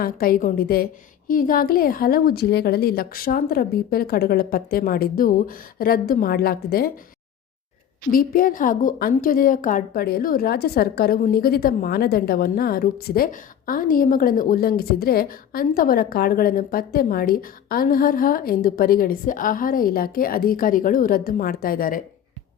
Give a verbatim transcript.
ಕೈಗೊಂಡಿದೆ. ಈಗಾಗಲೇ ಹಲವು ಜಿಲ್ಲೆಗಳಲ್ಲಿ ಲಕ್ಷಾಂತರ ಬಿ ಪಿ ಎಲ್ ಕಾರ್ಡ್ಗಳ ಪತ್ತೆ ಮಾಡಿದ್ದು ರದ್ದು ಮಾಡಲಾಗ್ತಿದೆ. ಬಿ ಪಿ ಎಲ್ ಹಾಗೂ ಅಂತ್ಯೋದಯ ಕಾರ್ಡ್ ಪಡೆಯಲು ರಾಜ್ಯ ಸರ್ಕಾರವು ನಿಗದಿತ ಮಾನದಂಡವನ್ನು ರೂಪಿಸಿದೆ. ಆ ನಿಯಮಗಳನ್ನು ಉಲ್ಲಂಘಿಸಿದರೆ ಅಂಥವರ ಕಾರ್ಡ್ಗಳನ್ನು ಪತ್ತೆ ಮಾಡಿ ಅನರ್ಹ ಎಂದು ಪರಿಗಣಿಸಿ ಆಹಾರ ಇಲಾಖೆ ಅಧಿಕಾರಿಗಳು ರದ್ದು ಮಾಡ್ತಾ ಇದ್ದಾರೆ.